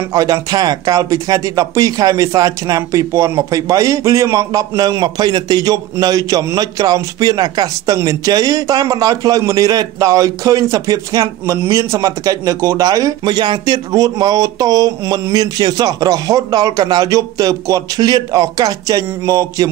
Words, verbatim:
ឲ្យដឹងថាកាលពីថ្ងៃទីដប់ពីរខែមេសាឆ្នាំពីរពាន់ម្ភៃបីវេលាម៉ោងដប់និងម្ភៃនាទីយប់នៅចំណុចក្រោមស្ពានអាកាសស្ទឹងមានជ័យតាមបណ្ដោយផ្លូវមនីរ៉េតដោយឃើញសភាពស្ងាត់មិនមានសមត្ថកិច្ចនៅគោលដៅម្យ៉ាងទៀតរួតម៉ូតូមិនមានភ្ញៀវសោះរហូតដល់កណ្ដាលយប់ទើបគាត់ឆ្លៀតឱកាសចេញមកជា